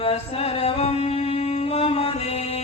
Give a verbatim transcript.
सर्वं मम